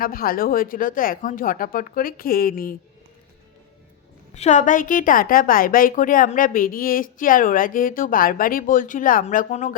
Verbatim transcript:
ভালো হয়েছিল, তো এখন ঝটাপট করে খেয়ে নিই। সবাইকে টাটা বাই বাই করে আমরা বেরিয়ে এসেছি। আর ওরা যেহেতু বারবারই বলছিল আমরা কোনো